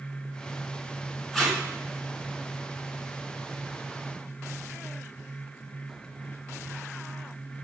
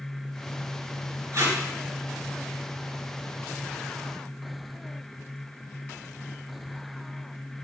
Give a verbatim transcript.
(no speech)